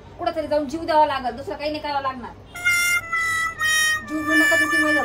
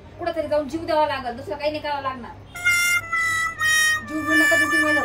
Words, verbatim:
कुठेतरी जाऊन जीव द्यावा लागल, दुसरं काही नाही करावं लागणार. जीव घेऊ नका.